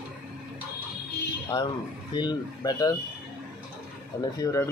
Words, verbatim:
I am feel better, and if you regularly